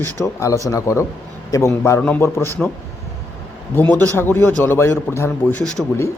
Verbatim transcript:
বৈশিষ্ট্য আলোচনা করো। এবং বারো নম্বর প্রশ্ন, ভূমধ্যসাগরীয় জলবায়ুর প্রধান বৈশিষ্ট্যগুলি